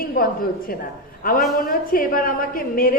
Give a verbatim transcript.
বন্ধ হচ্ছে না। আমার মনে হচ্ছে এবার আমাকে মেরে